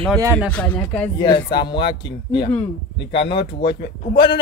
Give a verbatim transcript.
Yeye anafanya kazi. Yes, I'm working. Yeah. Mm-hmm. You cannot watch me.